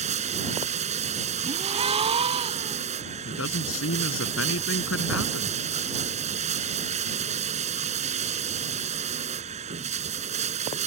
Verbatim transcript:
It doesn't seem as if anything could happen.